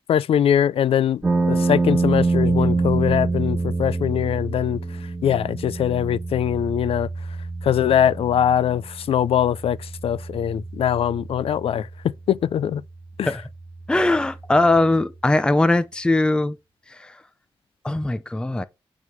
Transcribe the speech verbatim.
freshman year, and then the second semester is when COVID happened for freshman year, and then yeah, it just hit everything, and you know, because of that, a lot of snowball effect stuff, and now I'm on Outlier. Um, I I wanted to. Oh my God.